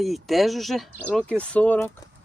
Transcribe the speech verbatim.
Їй теж вже років сорок.